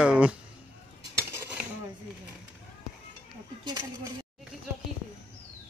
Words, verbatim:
Oh. Oh,